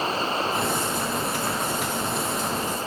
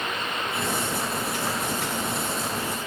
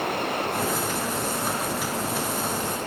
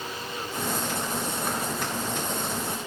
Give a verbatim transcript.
(no speech)